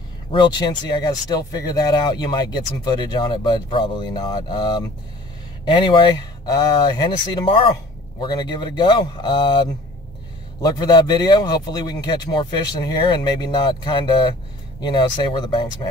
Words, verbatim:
real chintzy. I got to still figure that out. You might get some footage on it, but probably not. Um, anyway, uh, Hennessy tomorrow. We're going to give it a go. Um, look for that video. Hopefully we can catch more fish in here and maybe not kind of, you know, say we're the Banksman.